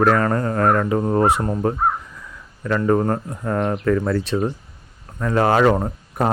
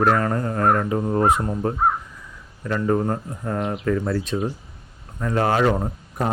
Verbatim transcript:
ഇവിടെയാണ് രണ്ട് മൂന്ന് ദിവസം മുമ്പ് രണ്ട് മൂന്ന് പേര് മരിച്ചത്. നല്ല ആഴമാണ്.